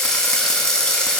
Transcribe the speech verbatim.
(no speech)